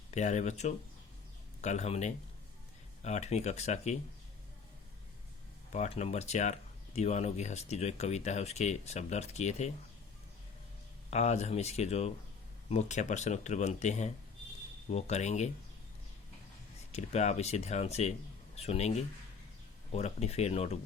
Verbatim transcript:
प्यारे बच्चों, कल हमने आठवीं कक्षा की पाठ नंबर चार दीवानों की हस्ती जो एक कविता है उसके शब्दार्थ किए थे। आज हम इसके जो मुख्य प्रश्न उत्तर बनते हैं वो करेंगे। कृपया आप इसे ध्यान से सुनेंगे और अपनी फेर नोट